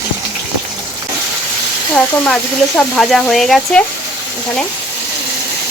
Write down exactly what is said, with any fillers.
এখন মাছগুলো সব ভাজা হয়ে গেছে এখানে।